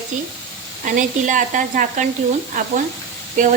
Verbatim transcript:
आणि तिला आता झाकण ठेवून आपण व्यवस्थित